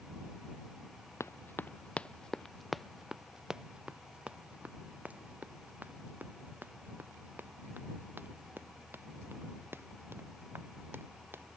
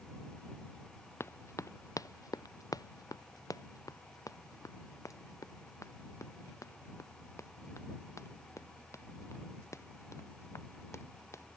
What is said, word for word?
(no speech)